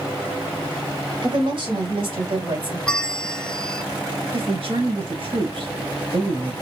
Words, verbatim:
At the mention of Mister Goodwitson, as they journeyed with the troops, they knew